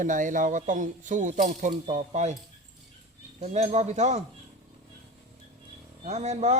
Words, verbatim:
ไหนเราก็ต้องสู้ต้องทนต่อไปเป็นแม่นบ่พี่ทองนะแม่นบ่